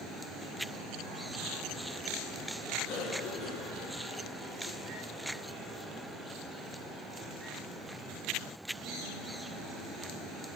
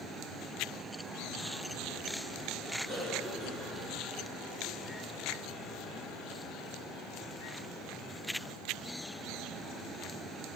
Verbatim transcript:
(no speech)